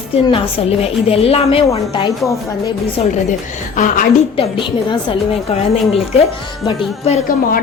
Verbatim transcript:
நான் சொல்லுவேன். இது எல்லாமே ஒன் டைப் ஆஃப் வந்து எப்படி சொல்கிறது அடிக்ட் அப்படின்னு தான் சொல்லுவேன் குழந்தைங்களுக்கு. பட் இப்போ இருக்க மாடர்ன்